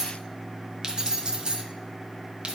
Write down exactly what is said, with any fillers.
(no speech)